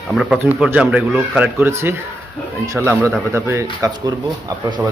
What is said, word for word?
আমরা প্রাথমিক পর্যায়ে আমরা এগুলো কালেক্ট করেছি। ইনশাল্লাহ আমরা ধাপে ধাপে কাজ করব। আপনারা সবাই